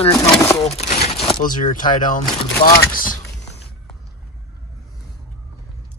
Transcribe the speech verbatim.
center console. Those are your tie downs for the box.